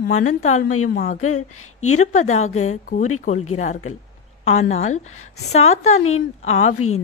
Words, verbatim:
மனந்தாழ்மையுமாக இருப்பதாக கூறிக்கொள்கிறார்கள். ஆனால் சாத்தானின் ஆவியின்